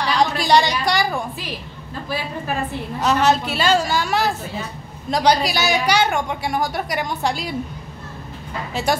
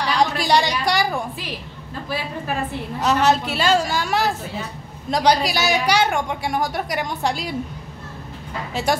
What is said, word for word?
¿Alquilar el carro? Sí, nos puedes prestar así. No Ajá, alquilado nada más. Eso, ya. Nos va a alquilar el carro porque nosotros queremos salir. Entonces